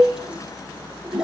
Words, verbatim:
(no speech)